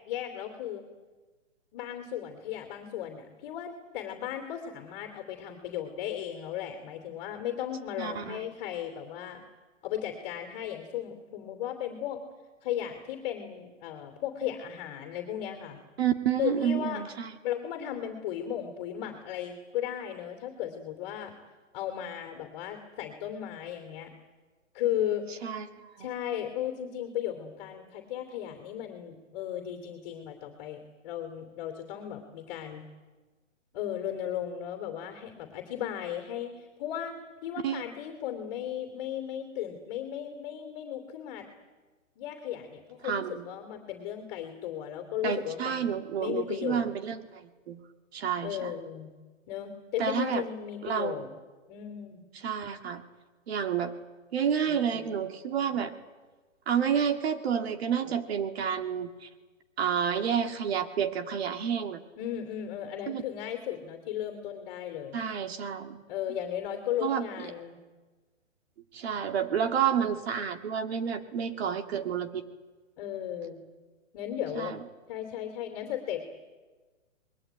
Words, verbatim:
แยกแล้วคือบางส่วนขยะบางส่วนอ่ะพี่ว่าแต่ละบ้านก็สามารถเอาไปทำประโยชน์ได้เองแล้วแหละหมายถึงว่าไม่ต้องมารอให้ใครแบบว่าเอาไปจัดการให้อย่างซุ่มสมมติว่าเป็นพวกขยะที่เป็นเอ่อพวกขยะอาหารอะไรพวกเนี้ยค่ะคือพี่ว่าเราก็มาทำเป็นปุ๋ยหม่งปุ๋ยหมักอะไรก็ได้เนอะถ้าเกิดสมมติว่าเอามาแบบว่าใส่ต้นไม้อย่างเงี้ยคือใช่ใช่เออจริงๆประโยชน์ของการคัดแยกขยะนี่มันเออดีจริงๆมาต่อไปเราเราจะต้องแบบมีการเออรณรงค์เนอะแบบว่าให้แบบอธิบายให้เพราะว่าพี่ว่าการที่คนไม่ไม่ไม่ตื่นไม่ไม่ไม่ไม่ลุกขึ้นมาแยกขยะเนี่ยเพราะเขารู้สึกว่ามันเป็นเรื่องไกลตัวแล้วก็รู้สึกว่าใช่หนูหนูหนูคิดว่ามันเป็นเรื่องไกลตัวใช่ใช่เนอะแต่ถ้าแบบเราใช่ค่ะอย่างแบบง่ายๆเลยหนูคิดว่าแบบเอาง่ายๆใกล้ตัวเลยก็น่าจะเป็นการอ่าแยกขยะเปียกกับขยะแห้งแบบอืมอืมเอออันนั้นคือง่ายสุดเนาะที่เริ่มต้นได้เลยใช่ใช่เอออย่างน้อยๆก็ลดงานใช่แบบแล้วก็มันสะอาดด้วยไม่แบบไม่ก่อให้เกิดมลพิษเอองั้นเดี๋ยวใช่ใช่ใช่งั้นสเต็ป